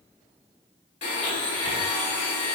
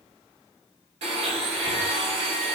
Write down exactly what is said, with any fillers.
(no speech)